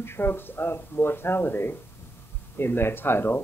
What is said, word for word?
tropes of mortality in their title,